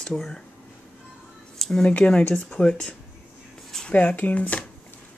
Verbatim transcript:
store. And then again, I just put backings